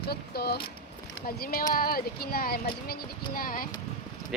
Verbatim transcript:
ちょっと真面目はできない。真面目にできない。